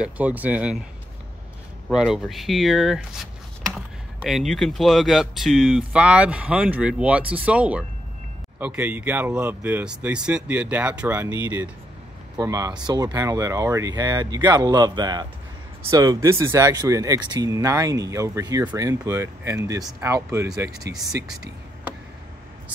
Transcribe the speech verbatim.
that plugs in right over here. And you can plug up to five hundred watts of solar. Okay, you gotta love this. They sent the adapter I needed for my solar panel that I already had. You gotta love that. So this is actually an X T ninety over here for input, and this output is X T sixty.